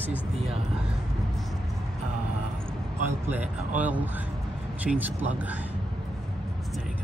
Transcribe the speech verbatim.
This is the uh, uh, oil play, uh, oil change plug. There you go.